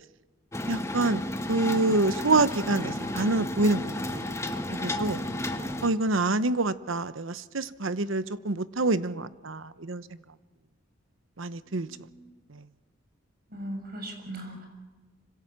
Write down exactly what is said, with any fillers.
약간 그 소화기관에서 반응을 보이는 거예요. 그래서 '어 이건 아닌 것 같다. 내가 스트레스 관리를 조금 못하고 있는 것 같다.' 이런 생각 많이 들죠. 네. 어 그러시구나.